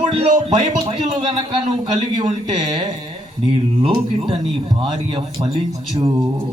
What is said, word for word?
దేవుడిలో భయభక్తులు గనక నువ్వు కలిగి ఉంటే నీ లోకిట నీ భార్య ఫలించు.